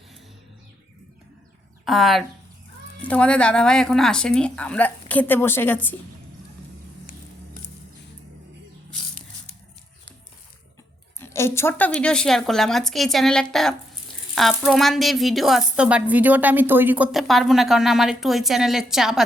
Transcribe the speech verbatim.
আর তোমাদের দাদাভাই এখনো আসেনি, আমরা খেতে বসে গেছি। এই ছোট্ট ভিডিও শেয়ার করলাম। আজকে এই চ্যানেলে একটা প্রমাণ দিয়ে ভিডিও আসতো, বাট ভিডিওটা আমি তৈরি করতে পারবো না, কারণ আমার একটু ওই চ্যানেলের চাপ